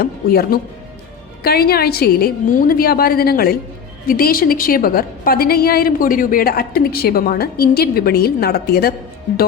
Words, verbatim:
ഉയർന്നു. കഴിഞ്ഞ ആഴ്ചയിലെ മൂന്ന് വ്യാപാര ദിനങ്ങളിൽ വിദേശ നിക്ഷേപകർ പതിനയ്യായിരം കോടി രൂപയുടെ അറ്റ നിക്ഷേപമാണ് ഇന്ത്യൻ വിപണിയിൽ നടത്തിയത്.